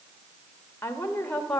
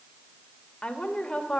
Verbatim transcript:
I wonder how far